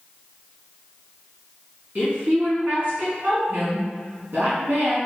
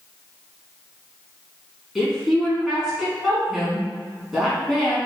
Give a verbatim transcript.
If he would ask it of him, that man